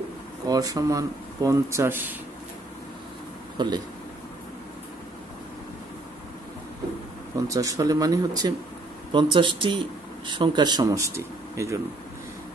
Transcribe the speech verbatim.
অসমান পঞ্চাশ হলে পঞ্চাশ হলে মানে হচ্ছে পঞ্চাশটি সংখ্যার সমষ্টি, এই জন্য